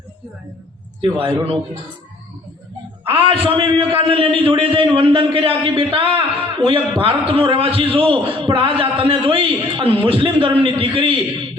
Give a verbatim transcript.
તે વાયરો નો કે આ સ્વામી વિવેકાનંદ એની જોડે જઈને વંદન કર્યા કે બેટા હું એક ભારતનો રહેવાસી છું, પણ આજ આ તને જોઈ અને મુસ્લિમ ધર્મની દીકરી